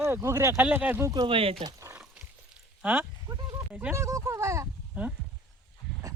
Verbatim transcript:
घुगऱ्या खाल्ल्या काय गोकुळ बायाच्या? हा गोकुळ बाया